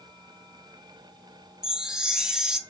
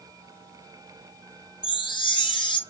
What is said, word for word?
(no speech)